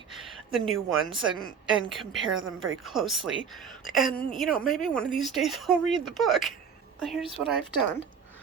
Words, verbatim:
the new ones and and compare them very closely. And, you know, maybe one of these days I'll read the book. Here's what I've done.